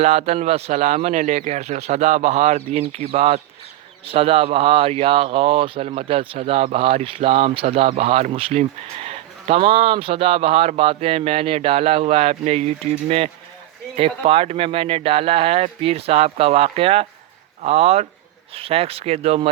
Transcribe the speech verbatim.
सलातन व सलामन अलैका सदा बहार दीन की बात, सदा बहार या गौस अल मदद, सदा बहार इस्लाम, सदा बहार मुस्लिम, तमाम सदा बहार बातें मैंने डाला हुआ है अपने यूट्यूब में। एक पार्ट में मैंने डाला है पीर साहब का वाक़या और सेक्स के दो